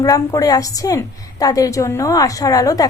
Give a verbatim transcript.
সংগ্রাম করে আসছেন তাদের জন্য আশার আলো দেখা